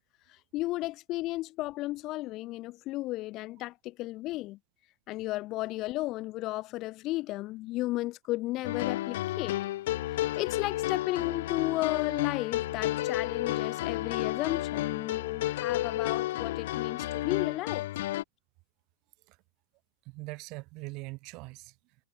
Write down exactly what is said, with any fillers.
You would experience problem solving in a fluid and tactical way, and your body alone would offer a freedom humans could never replicate. It's like stepping into a life that challenges every assumption you have about what it means to be alive. That's a brilliant choice.